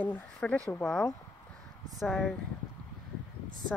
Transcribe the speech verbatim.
in for a little while, so so